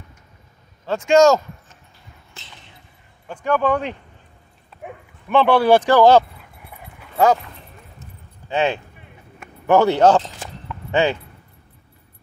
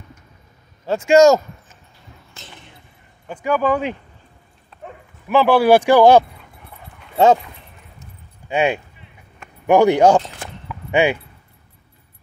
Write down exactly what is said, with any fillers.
Let's go. Let's go, Bodie. Come on, Bodie, let's go. Up. Up. Hey. Bodie, up. Hey.